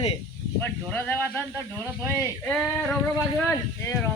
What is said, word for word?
પણ ઢોરો જવા થાય ને તો ઢોરો થોય એ રોબડો બાજુ એ